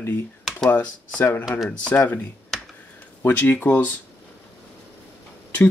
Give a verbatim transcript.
plus seven hundred seventy, which equals